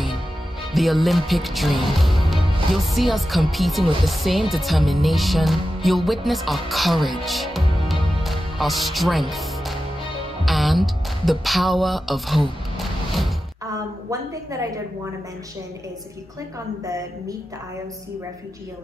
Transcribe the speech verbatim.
The Olympic dream. You'll see us competing with the same determination. You'll witness our courage, our strength, and the power of hope. Um, one thing that I did want to mention is if you click on the Meet the I O C Refugee